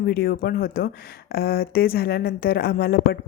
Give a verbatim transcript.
Video पण होतो. ते झाल्यानंतर आम्हाला पट